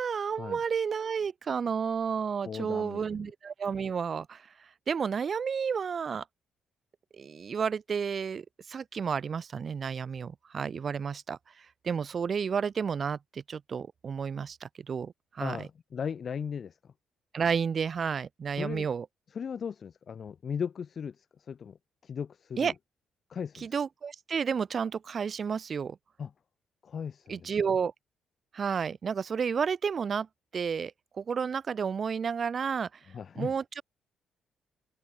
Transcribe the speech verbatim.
あんはい。まりないかな、長文で悩みは。でも悩みは、言われて、さっきもありましたね、悩みを、はい、言われました。でもそれ言われてもなってちょっと思いましたけど、はああ、い。ラインラインでですか？ラインで、はい、それ悩みをそれはどうするんすか？あの、未読スルーですか？それとも既読スいえ、ルー、返すんですか？既読して、でもちゃんと返しますよ。あ、返すんですね。一応、はい。なんかそれ言われてもなって心の中で思いながら、はい。もうちょ